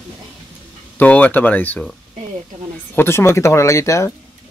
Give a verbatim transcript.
তো একটা বানাইছো? এই একটা বানাইছি। কত সময় কি তাহলে লাগে এটা?